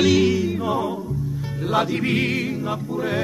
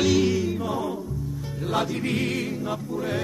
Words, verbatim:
La divina purezza